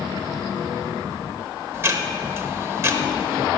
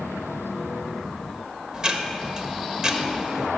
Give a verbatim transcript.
(no speech)